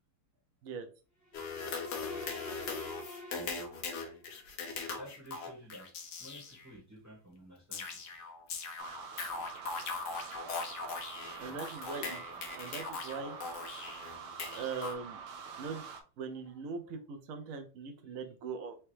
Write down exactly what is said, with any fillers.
Yes. That's really changing that knowing people is different from understanding. And that is why, and that is why, um, not when you know people, sometimes you need to let go of